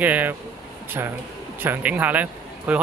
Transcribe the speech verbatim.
嘅場場景下咧。